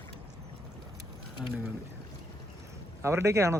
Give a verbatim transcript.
അവരുടെയൊക്കെയാണോ